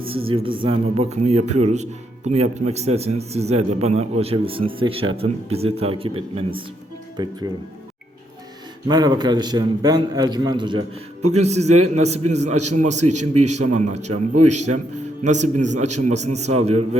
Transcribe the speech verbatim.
Siz yıldızlarma bakımı yapıyoruz. Bunu yaptırmak isterseniz sizler de bana ulaşabilirsiniz. Tek şartım bizi takip etmeniz. Bekliyorum. Merhaba kardeşlerim, ben Ercüment Hoca. Bugün size nasibinizin açılması için bir işlem anlatacağım. Bu işlem nasibinizin açılmasını sağlıyor ve